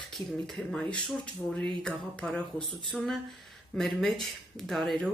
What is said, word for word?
թքիր մի թեմայի շուրջ, որի գաղափարախոսությունը մեր մեջ դարերով